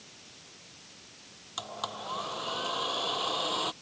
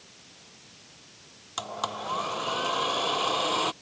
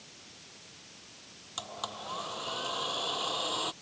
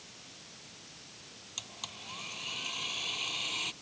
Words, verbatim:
(no speech)